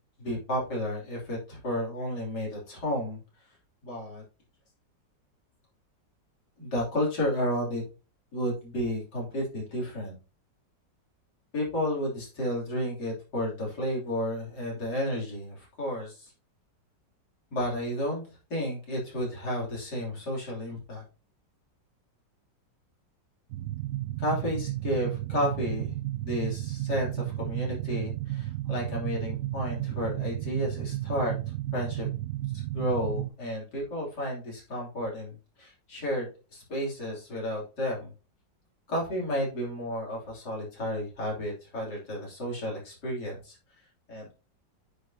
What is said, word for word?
be popular if it were only made at home, but the culture around it would be completely different. People would still drink it for the flavor and the energy, of course, but I don't think it would have the same social impact. Cafes give coffee this sense of community, like a meeting point where ideas start, friendships grow, and people find discomfort in shared spaces without them. Coffee might be more of a solitary habit rather than a social experience, and